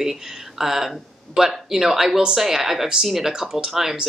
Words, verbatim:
Um, but, you know, I will say I, I've seen it a couple times.